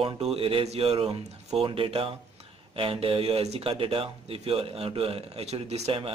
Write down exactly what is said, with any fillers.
want to erase your um, phone data and uh, your S D card data. If you uh, to, uh, actually this time